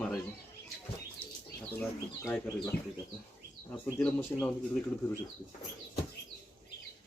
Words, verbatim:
मारायचं. आता काय करायला लागते आता आपण तिला मशीन लावून इकडे इकडे फिरू शकतो.